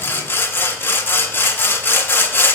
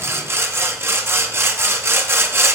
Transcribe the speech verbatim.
(no speech)